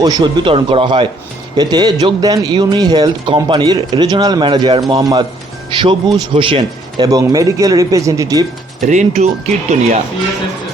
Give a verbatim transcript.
ওষুধ বিতরণ করা হয়। এতে যোগ দেন ইউনি হেলথ কোম্পানির রিজনাল ম্যানেজার মোহাম্মদ সবুজ হোসেন এবং মেডিকেল রিপ্রেজেন্টেটিভ রিন্টু কীর্তনিয়া।